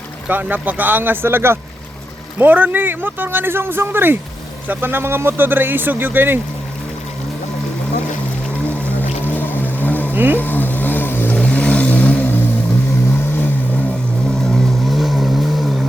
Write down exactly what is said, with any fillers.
Ka, napakaangas talaga. Moro ni motor nga ni Songsong diri. Sa tanang mga motor diri isog yung kay ni. Hmm?